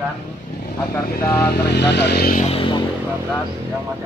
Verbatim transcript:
Dan agar kita terhindar dari covid sembilan belas yang masih